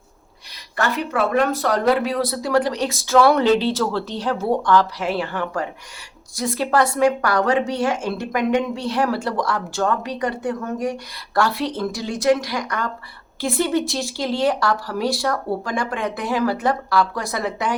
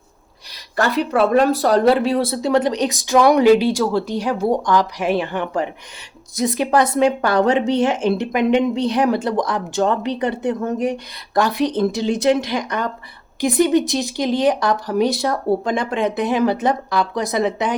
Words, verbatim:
काफ़ी problem solver भी हो सकती है, मतलब एक स्ट्रॉन्ग लेडी जो होती है वो आप है यहाँ पर, जिसके पास में पावर भी है, इंडिपेंडेंट भी है, मतलब आप जॉब भी करते होंगे, काफ़ी इंटेलिजेंट हैं आप, किसी भी चीज़ के लिए आप हमेशा ओपन अप रहते हैं, मतलब आपको ऐसा लगता है